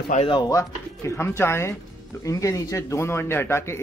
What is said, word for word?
फायदा होगा कि हम चाहें तो इनके नीचे दोनों अंडे हटा के